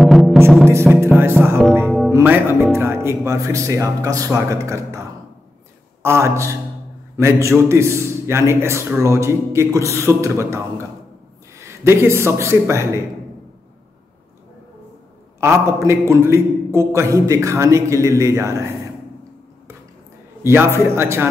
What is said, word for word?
ज्योतिष विद राय साहब में मैं अमित राय एक बार फिर से आपका स्वागत करता हूँ। आज मैं ज्योतिष यानी एस्ट्रोलॉजी के कुछ सूत्र बताऊंगा। देखिए, सबसे पहले आप अपने कुंडली को कहीं दिखाने के लिए ले जा रहे हैं या फिर अचानक